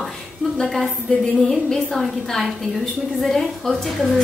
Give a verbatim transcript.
Mutlaka siz de deneyin. Bir sonraki tarifte görüşmek üzere. Hoşça kalın.